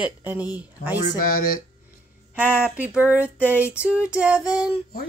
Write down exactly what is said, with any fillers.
Any Don't ice worry about it. Happy birthday to Devin.